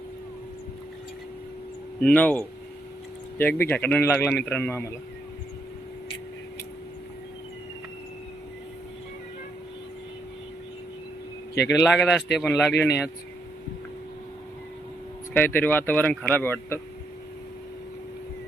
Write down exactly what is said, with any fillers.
नऊ. एक बी खेकडा नाही लागला मित्रांनो आम्हाला. खेकडे लागत असते पण लागले नाही. आज काहीतरी वातावरण खराब आहे वाटतं.